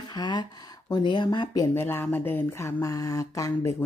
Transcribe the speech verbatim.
นะคะวันนี้อาม่าเปลี่ยนเวลามาเดินค่ะมากลางดึก